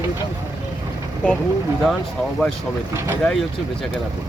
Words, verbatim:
বহু বিধান সমবায় সমিতি এরাই হচ্ছে বেচাকেনা করছে।